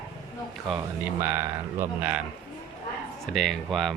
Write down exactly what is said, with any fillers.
ก็อันนี้มาร่วมงานแสดงความ